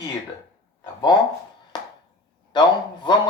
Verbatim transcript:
tá bom? Então, vamos